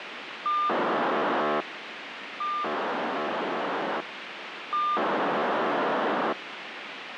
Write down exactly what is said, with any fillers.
(no speech)